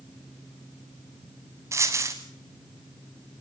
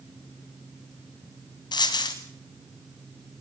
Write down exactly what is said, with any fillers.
(no speech)